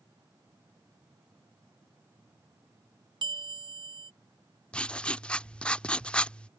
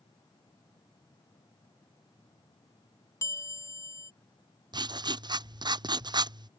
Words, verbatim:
(no speech)